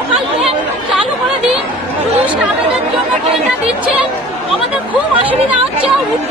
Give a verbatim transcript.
চালু করে দিন, পুলিশ আমাদের জন্য ট্রেনটা দিচ্ছে, আমাদের খুব অসুবিধা হচ্ছে।